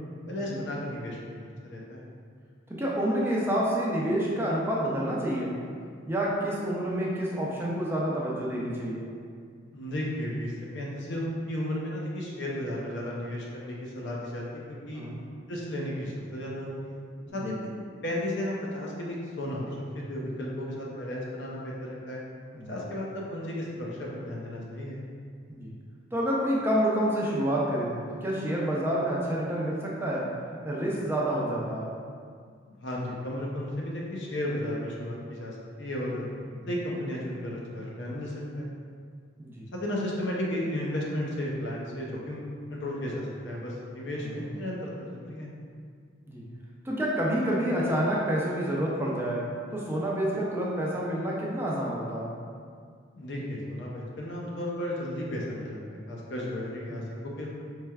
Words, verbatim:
Balance बनाकर निवेश करना अच्छा रहता है। तो क्या उम्र के हिसाब से निवेश का अनुपात बदलना चाहिए? या किस उम्र में किस ऑप्शन को ज़्यादा तवज्जो देनी चाहिए? देखिए, बीस से पैंतीस उम, की उम्र में ना देखिए शेयर बाज़ार में ज़्यादा निवेश करने की सलाह दी जाती है क्योंकि हुँ, रिस्क लेने की क्षमता ज़्यादा होती है। साथ ही प पैंतीस से ना पचास के बीच सोना और सुरक्षित विकल्पों के साथ बैलेंस बनाना बेहतर रहता है। जी, पचास के बाद तो पूँजी की सुरक्षा पर ध्यान देना चाहिए। जी। तो अगर कोई कम रकम से शुरुआत करे, तो क्या शेयर बाज़ार में अच्छा रिटर्न मिल सकता है? या रिस्क ज़्यादा हो जाता है? हाँ जी, कम रकम से भी देखिए शेयर बाज़ार में शुरुआत की जा सकती है और सही कंपनियाँ चुनकर अच्छा रिटर्न मिल सकता है। जी, साथ ही ना सिस्टमैटिक इन्वेस्टमेंट से प्लान से जोखिम कंट्रोल किया जा सकता है। बस निवेश हुँ, में निरंतरता ज़रूरी है। जी। तो क्या कभी-कभी अचानक पैसों की ज़रूरत पड़ जाए, तो सोना बेचकर तुरंत पैसा मिलना कितना आसान होता है? देखिए, सोना बेचकर ना आमतौर पर जल्दी पैसा मिल जाता है, खासकर ज्वेलरी या सिक्कों के